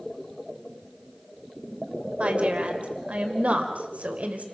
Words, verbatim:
My dear aunt, I am not so innocent.